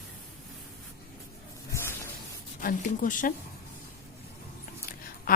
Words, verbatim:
अंतिम क्वेश्चन,